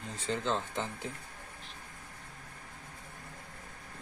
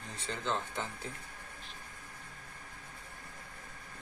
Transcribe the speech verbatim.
muy cerca bastante.